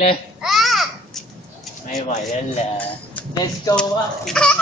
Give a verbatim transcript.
เลยไม่ไหวแล้วเหรอ Let's go วะ